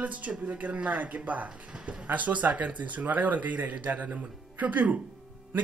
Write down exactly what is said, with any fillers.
Let's chop you like a knife back. I saw seconds in Sunwara and Gaira, Dada Namun. Chopiru.